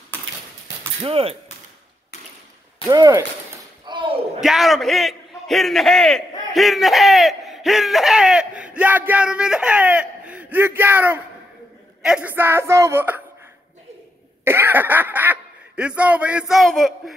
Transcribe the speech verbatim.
Good. Good. Oh. Got him. Hit. Hit in the head. Hit in the head. Hit in the head. Y'all got him in the head. You got him. Exercise over. It's over. It's over.